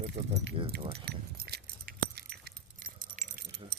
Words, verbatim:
To tak jest właśnie, że